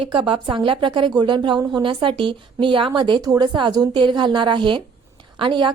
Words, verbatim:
कबाब चांगल्या प्रकारे golden brown होण्यासाठी मी यामध्ये थोडंसं अजून तेल घालणार आहे आणि या